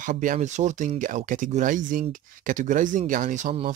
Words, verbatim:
حب يعمل sorting او categorizing. categorizing يعني يصنف